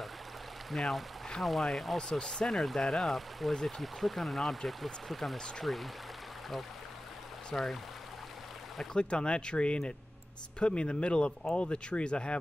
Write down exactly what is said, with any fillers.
Now, how I also centered that up was if you click on an object, let's click on this tree. Oh, sorry. I clicked on that tree and it put me in the middle of all the trees I have